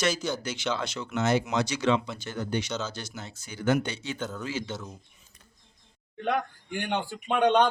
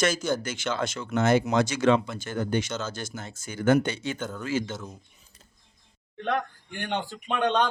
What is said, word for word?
ಪಂಚಾಯಿತಿ ಅಧ್ಯಕ್ಷ ಅಶೋಕ್ ನಾಯಕ್, ಮಾಜಿ ಗ್ರಾಮ ಪಂಚಾಯತ್ ಅಧ್ಯಕ್ಷ ರಾಜೇಶ್ ನಾಯಕ್ ಸೇರಿದಂತೆ ಇತರರು ಇದ್ದರು. ನಾವು ಶಿಫ್ಟ್ ಮಾಡಲ್ಲ.